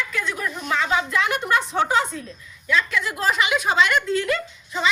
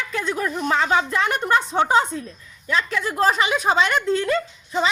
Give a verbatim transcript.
এক কেজি গোশ মা বাপ জানো তোমরা ছোট ছিলে এক কেজি গোশ আনলে সবাই দিইনি সবাই